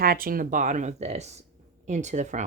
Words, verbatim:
attaching the bottom of this into the front